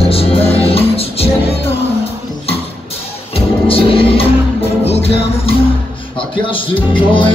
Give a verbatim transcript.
Somebody needs to check it out. Say, I got the